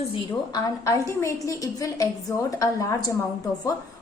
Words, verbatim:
zero, and ultimately it will exert a large amount of